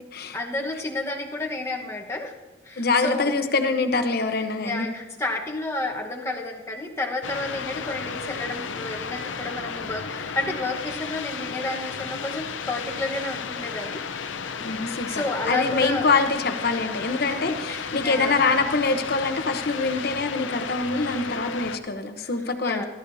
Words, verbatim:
అందరిలో చిన్నదాన్ని కూడా నేనే అనమాట. జాగ్రత్తగా చూసుకొని ఉంటారు ఎవరైనా. స్టార్టింగ్లో అర్థం కాలేదని, కానీ తర్వాత తర్వాత ఏంటంటే కొన్ని డేస్ వెళ్ళడం వెళ్ళినాక కూడా మనం వర్క్ అంటే వర్క్ విషయంలో నేను వినేదాని విషయంలో కొంచెం పర్టికులర్గానే ఉంటుండేదాన్ని. సో అది మెయిన్ క్వాలిటీ చెప్పాలండి. ఎందుకంటే నీకు ఏదైనా రానప్పుడు నేర్చుకోవాలంటే ఫస్ట్ నువ్వు వింటేనే అది నీకు అర్థం అవుతుంది, దాని తర్వాత నేర్చుకోగలవు. Super quality.